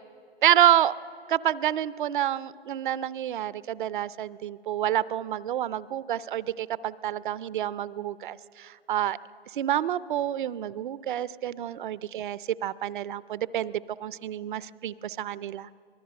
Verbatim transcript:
Pero kapag gano'n po ng na nangyayari kadalasan din po wala po akong magawa, maghugas or 'di kaya kapag talagang hindi ako maghuhugas, ah, si mama po yung maghuhugas gano'n or 'di kaya si papa na lang po, depende po kung sino yung mas free po sa kanila.